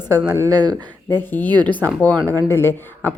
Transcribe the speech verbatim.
നല്ല ഈ ഒരു സംഭവമാണ്, കണ്ടില്ലേ? അപ്പോൾ